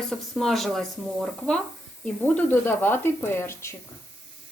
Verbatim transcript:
Обсмажилась морква і буду додавати перчик.